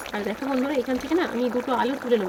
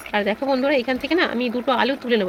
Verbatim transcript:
আর দেখো বন্ধুরা, এখান থেকে না আমি দুটো আলু তুলে নেব।